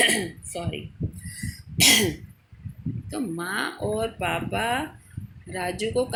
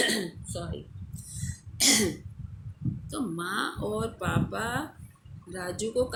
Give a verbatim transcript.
sorry तो माँ और पापा राजू को